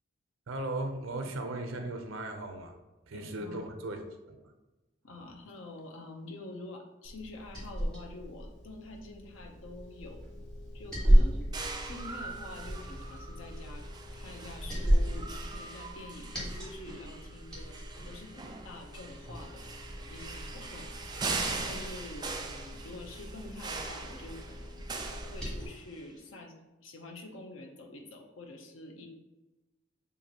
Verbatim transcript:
Hello，我想问一下，你有什么爱好吗？平时都会做一些什么？啊，Hello，嗯，就如果兴趣爱好的话，就我动态、静态都有。就可能静态的话，就平常是在家看一下书、看一下电影、电视剧，然后听歌，都是比较大众化的一些活动。然后就嗯，如果是动态的话，我就可能会出去散，喜欢去公园走一走，或者是一